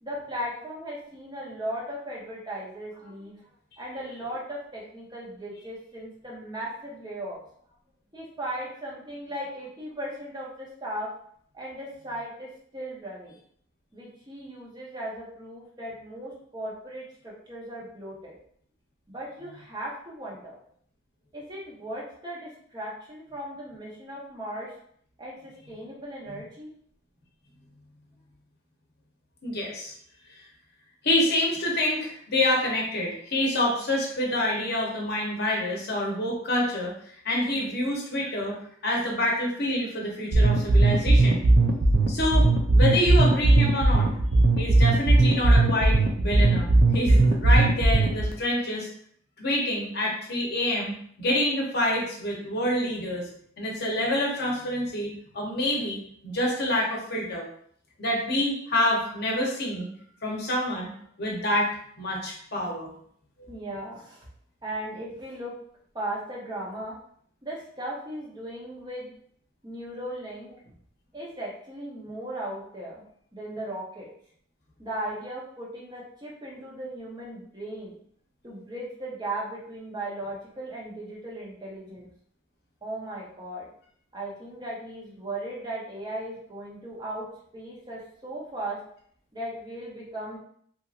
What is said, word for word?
The platform has seen a lot of advertisers leave and a lot of technical glitches since the massive layoffs. He fired something like eighty percent of the staff, and the site is still running, which he uses as a proof that most corporate structures are bloated. But you have to wonder, is it worth the distraction from the mission of Mars and sustainable energy? Yes. He seems to think they are connected. He is obsessed with the idea of the mind virus or woke culture, and he views Twitter as the battlefield for the future of civilization. So, whether you agree him or not, he's definitely not a quiet villain. He's right there in the trenches, tweeting at three a m, getting into fights with world leaders, and it's a level of transparency, or maybe just a lack of filter, that we have never seen from someone with that much power. Yeah, and if we look past the drama, the stuff he's doing with Neuralink is actually more out there than the rockets. The idea of putting a chip into the human brain to bridge the gap between biological and digital intelligence. Oh my god. I think that he is worried that A I is going to outspace us so fast that we'll become